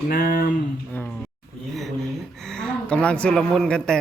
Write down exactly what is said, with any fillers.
น้ำกำลังสุลมุนกันแต่